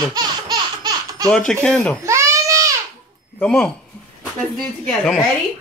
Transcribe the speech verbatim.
Blow out your candle. Come on. Let's do it together. Ready?